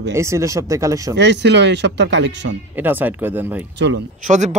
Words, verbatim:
এই ছিল সপ্তাহের কালেকশন, এই ছিল এই সপ্তাহের কালেকশন। এটা সাইড করে দেন ভাই, চলুন। সজীব